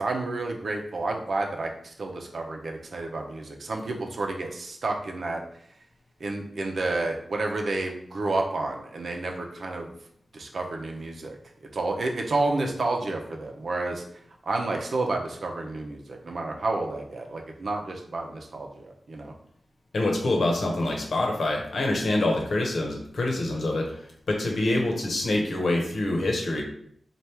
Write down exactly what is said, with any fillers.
I'm really grateful. I'm glad that I still discover and get excited about music. Some people sort of get stuck in that, in in the whatever they grew up on, and they never kind of discover new music. It's all it, it's all nostalgia for them. Whereas I'm like still about discovering new music, no matter how old I get. Like it's not just about nostalgia, you know. And what's cool about something like Spotify, I understand all the criticisms criticisms of it, but to be able to snake your way through history